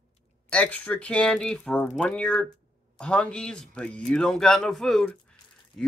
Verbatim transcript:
extra candy for when you're hungies, but you don't got no food.